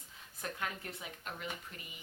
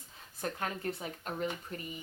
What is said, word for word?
So it kind of gives like a really pretty